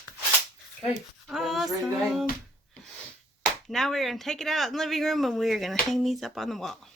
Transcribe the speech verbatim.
Okay. Awesome. Now we're going to take it out in the living room and we're going to hang these up on the wall.